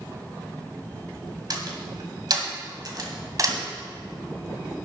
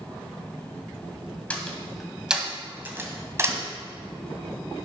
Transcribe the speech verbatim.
(no speech)